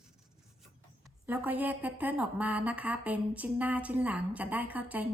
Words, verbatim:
แล้วก็แยกแพทเทิร์นออกมานะคะเป็นชิ้นหน้าชิ้นหลังจะได้เข้าใจ